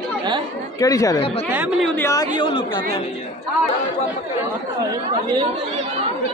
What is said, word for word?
केड़ी शहर है फैमिली उन्दी आ गई ओ लोग कर रहे हैं